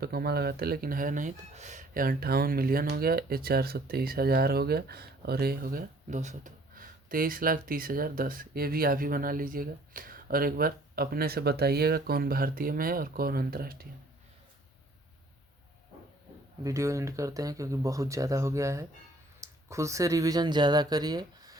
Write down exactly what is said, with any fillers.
तो कमा लगाते, लेकिन है नहीं, तो ये अंठावन मिलियन हो गया, ये चार सौ तेईस हज़ार हो गया, और ये हो गया दो सौ तो तेईस लाख तीस हज़ार दस। ये भी आप ही बना लीजिएगा और एक बार अपने से बताइएगा कौन भारतीय में है और कौन अंतर्राष्ट्रीय में। वीडियो एंड करते हैं क्योंकि बहुत ज़्यादा हो गया है। खुद से रिवीजन ज़्यादा करिए,